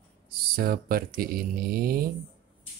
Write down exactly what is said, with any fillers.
seperti ini.